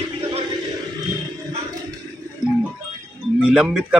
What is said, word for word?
निलंबित कर